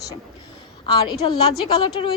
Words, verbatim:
আর এটা লাজে কালারটা